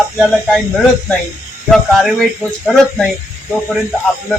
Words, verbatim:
आपल्याला काही मिळत नाही किंवा कारवाई ठोस करत नाही तोपर्यंत आपलं